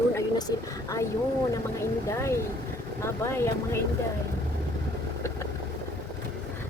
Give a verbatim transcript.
Ayun, ayun na sila. Ayun, ang mga inday. Abay, ang mga inday.